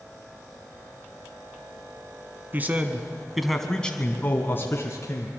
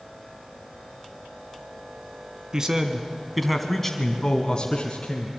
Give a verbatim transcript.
He said, "It hath reached me, O auspicious king,